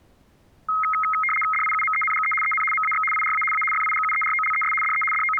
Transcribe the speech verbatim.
(no speech)